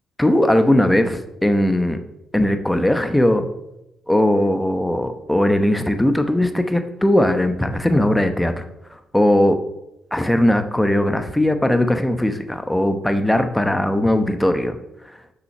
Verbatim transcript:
¿Tú alguna vez en, en el colegio o, o en el instituto tuviste que actuar, en plan, hacer una obra de teatro o hacer una coreografía para educación física o bailar para un auditorio?